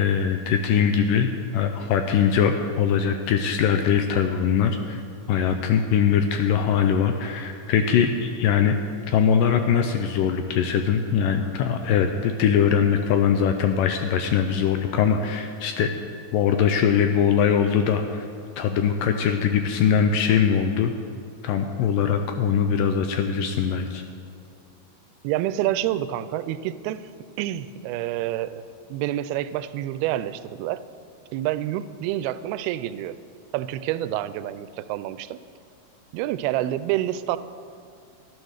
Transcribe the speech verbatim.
Ee, dediğin gibi ha deyince olacak geçişler değil tabi bunlar. Hayatın bin bir türlü hali var. Peki yani tam olarak nasıl bir zorluk yaşadın? Yani ta, evet dil öğrenmek falan zaten başlı başına bir zorluk ama işte orada şöyle bir olay oldu da tadımı kaçırdı gibisinden bir şey mi oldu? Tam olarak onu biraz açabilirsin belki. Ya mesela şey oldu kanka, ilk gittim, eee, beni mesela ilk baş bir yurda yerleştirdiler. Şimdi ben yurt deyince aklıma şey geliyor. Tabii Türkiye'de de daha önce ben yurtta kalmamıştım. Diyorum ki herhalde belli stand